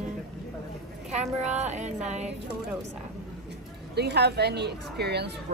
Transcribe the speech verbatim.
Camera and my photos app. Do you have any experience